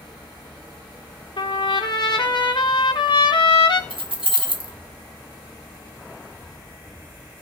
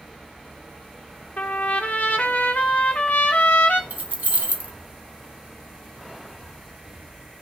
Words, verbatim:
(no speech)